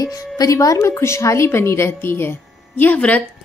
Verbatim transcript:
परिवार में खुशहाली बनी रहती है। यह व्रत